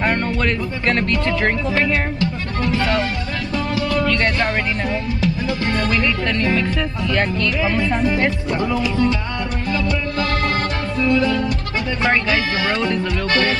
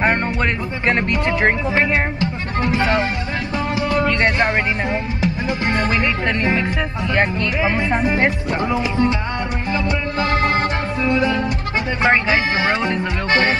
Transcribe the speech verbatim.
I don't know what it's gonna be to drink over here, so you guys already know. We need the new mixes y aquí vamos a empezar. Sorry guys, the road is a little bit